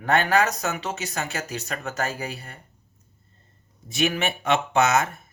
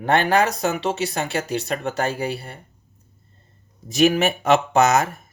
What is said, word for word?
नायनार संतों की संख्या तिरसठ बताई गई है, जिनमें अपार